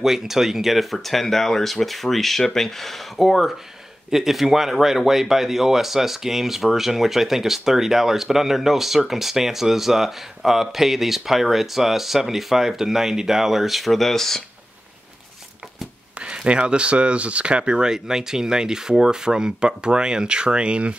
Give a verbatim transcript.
wait until you can get it for ten dollars with free shipping. Or if you want it right away, buy the O S S Games version, which I think is thirty dollars. But under no circumstances uh, uh, pay these pirates uh, seventy-five to ninety dollars for this. Anyhow, this says it's copyright nineteen ninety-four from B Brian Train.